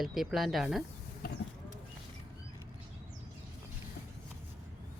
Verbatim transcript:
Healthy plant ആണ്.